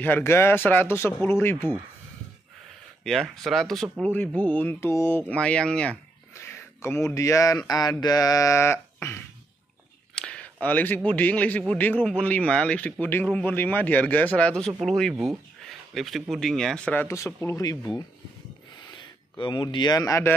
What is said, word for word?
Harga seratus sepuluh ribu ya, seratus sepuluh ribu untuk mayangnya. Kemudian ada uh, lipstick puding, lipstick puding rumpun lima, lipstick puding rumpun lima di harga seratus sepuluh ribu. Lipstick pudingnya seratus sepuluh ribu. Kemudian ada